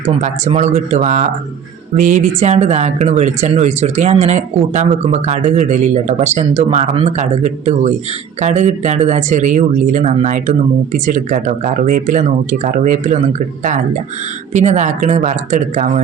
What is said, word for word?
ഉപ്പും പച്ചമുളക് ഇട്ട് വാ വേവിച്ചാണ്ട് ഇതാക്കണ വെളിച്ചെണ്ണ ഒഴിച്ചു കൊടുത്തു. ഞാൻ അങ്ങനെ കൂട്ടാൻ വെക്കുമ്പോൾ കടുക് ഇടലില്ല കേട്ടോ, പക്ഷെ എന്തോ മറന്ന് കടുക് ഇട്ട് പോയി. കടുക് ഇട്ടാണ്ട് ഇതാ ചെറിയ ഉള്ളിയിൽ നന്നായിട്ടൊന്ന് മൂപ്പിച്ചെടുക്കുക കേട്ടോ. കറിവേപ്പില നോക്കി കറിവേപ്പില ഒന്നും കിട്ടാനില്ല. പിന്നെ ഇതാക്കണ വറുത്തെടുക്കാൻ വേണ്ടി